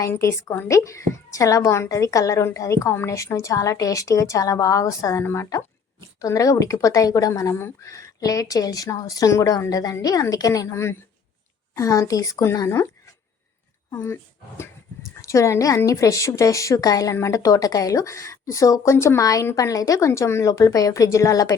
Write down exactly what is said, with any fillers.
పైన తీసుకోండి, చాలా బాగుంటుంది, కలర్ ఉంటుంది, కాంబినేషన్ చాలా టేస్టీగా చాలా బాగా వస్తుంది అన్నమాట. తొందరగా ఉడికిపోతాయి కూడా, మనము లేట్ చేయాల్సిన అవసరం కూడా ఉండదండి. అందుకే నేను తీసుకున్నాను. చూడండి అన్ని ఫ్రెష్ ఫ్రెష్ కాయలు అనమాట, తోటకాయలు. సో కొంచెం మాయిన పండ్లు అయితే కొంచెం లోపల ఫ్రిడ్జ్లో అలా